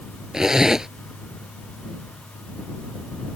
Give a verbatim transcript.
(no speech)